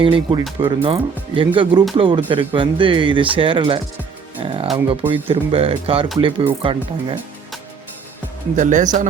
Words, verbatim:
எங்களையும் கூட்டிகிட்டு போயிருந்தோம். எங்கள் குரூப்பில் ஒருத்தருக்கு வந்து இது சேரலை. அவங்க போய் திரும்ப காருக்குள்ளே போய் உட்காந்துட்டாங்க. இந்த லேசான